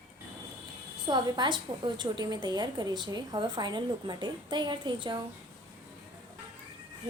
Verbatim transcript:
સો હવે પાંચ ચોટી મેં તૈયાર કરી છે. હવે ફાઇનલ લુક માટે તૈયાર થઈ જાઓ.